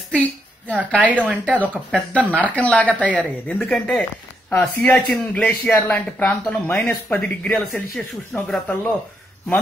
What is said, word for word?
కత్తి కాయడం అంటే అదొక పెద్ద నరకంలాగా తయారయ్యేది. ఎందుకంటే సియాచిన్ గ్లేషియర్ లాంటి ప్రాంతంలో మైనస్ పది డిగ్రీల సెల్సియస్ ఉష్ణోగ్రతల్లో